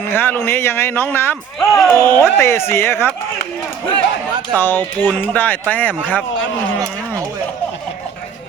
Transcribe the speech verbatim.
ครับลูกนี้ยังไงน้องน้ำโอ้เตะเสียครับเต่าปูนได้แต้มครับ